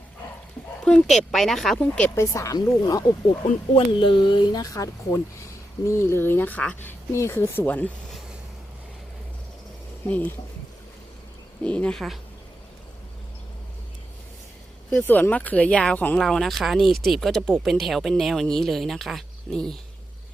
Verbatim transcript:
เพิ่งเก็บไปนะคะเพิ่งเก็บไปสามลูกเนาะอุบอุบอ้วนๆเลยนะคะทุกคนนี่เลยนะคะนี่คือสวนนี่นี่นะคะคือสวนมะเขือยาวของเรานะคะนี่จีบก็จะปลูกเป็นแถวเป็นแนวอย่างนี้เลยนะคะนี่